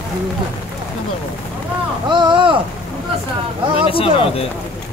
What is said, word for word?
اه اه اه اه